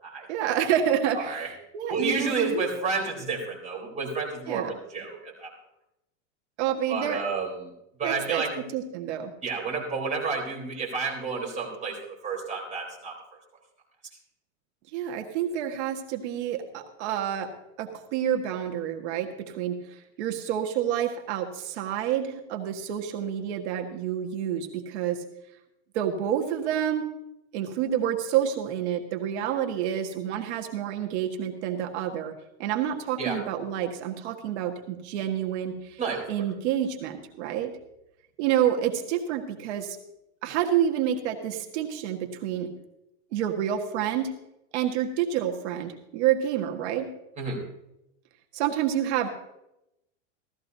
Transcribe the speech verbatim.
Yeah. Sorry. Yeah, Well, you usually know with friends, it's different, though. With friends, it's more of Yeah. a joke at that point. Well, I mean, But, there um, but I that's the feel like expectation, though. yeah, whenever but whenever I do if I am going to some place for the first time, that's not the first question I'm asking. Yeah, I think there has to be a a a clear boundary, right, between your social life outside of the social media that you use, because though both of them include the word social in it, the reality is one has more engagement than the other, and I'm not talking Yeah. about likes, I'm talking about genuine No, yeah, of course. engagement, right? You know, it's different because how do you even make that distinction between your real friend and your digital friend? You're a gamer, right? Mhm. Sometimes you have